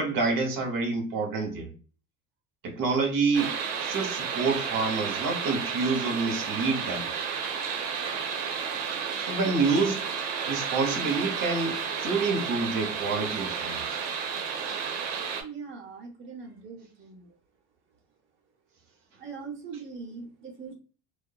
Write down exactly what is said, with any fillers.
guidance are very important there. Technology should support farmers, not confuse or mislead them. So when used responsibly, it can truly improve their quality of life. Yeah, I couldn't agree with you more. I also believe the future